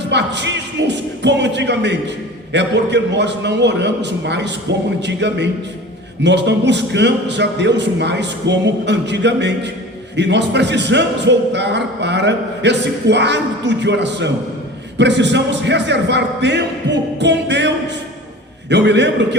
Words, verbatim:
batismos como antigamente. É porque nós não oramos mais como antigamente. Nós não buscamos a Deus mais como antigamente. E nós precisamos voltar para esse quarto de oração. Precisamos reservar tempo com Deus. Eu me lembro que